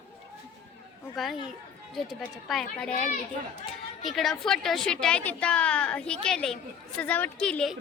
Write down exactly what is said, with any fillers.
बघा ही ज्योतिबाच्या पाया पाड्या आली ती. इकडं फोटोशूट आहे, तिथं ही केले, सजावट केली.